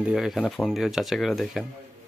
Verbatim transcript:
দিও, এখানে ফোন দিও, যাচাই করে দেখেন।